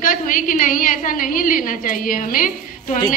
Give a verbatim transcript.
दिक्कत हुई कि नहीं ऐसा नहीं लेना चाहिए हमें, तो हमने